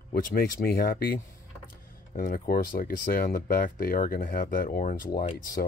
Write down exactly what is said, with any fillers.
which makes me happy. And then of course, like I say, on the back they are going to have that orange light. So